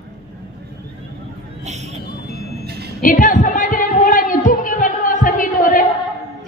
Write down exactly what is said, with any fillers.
Ida samaja yang mulai YouTube ke benua sahidore